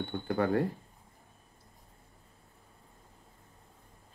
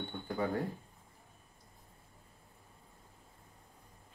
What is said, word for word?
ধরতে পারবে।